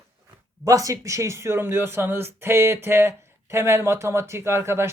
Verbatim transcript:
basit bir şey istiyorum diyorsanız T Y T, temel matematik arkadaşlar.